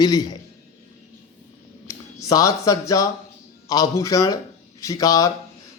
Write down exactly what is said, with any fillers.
मिली है। साज सज्जा, आभूषण, शिकार,